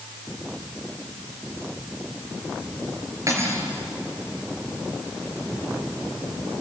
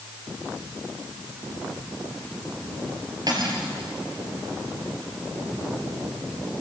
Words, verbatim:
(no speech)